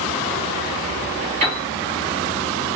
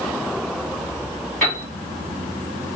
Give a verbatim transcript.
(no speech)